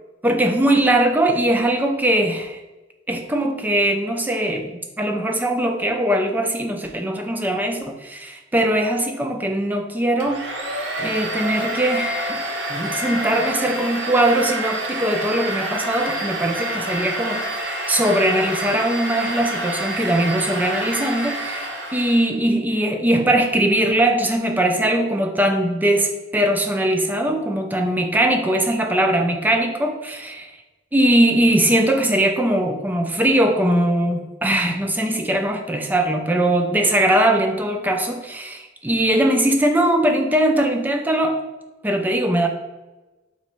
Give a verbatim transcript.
porque es muy largo y es algo que es como que, no sé, a lo mejor sea un bloqueo o algo así, no sé, no sé cómo se llama eso, pero es así como que no quiero eh, tener que sentarme a hacer como un cuadro sinóptico de todo lo que me ha pasado, porque me parece que sería como sobreanalizar aún más la situación que ya vengo sobreanalizando y, y, y, y es para escribirla, entonces me parece algo como tan despersonalizado, como tan mecánico, esa es la palabra, mecánico, y, y siento que sería como, como frío, como, ah, no sé ni siquiera cómo expresarlo, pero desagradable en todo caso. Y ella me insiste, no, pero inténtalo, inténtalo, pero te digo, me da